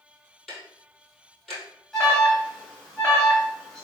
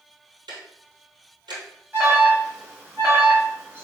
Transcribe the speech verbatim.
(no speech)